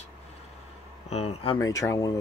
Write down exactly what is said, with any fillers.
Uh, I may try one of those.